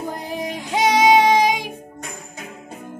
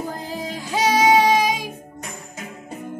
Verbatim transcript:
way.